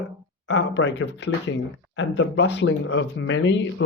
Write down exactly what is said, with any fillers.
outbreak of clicking and the rustling of many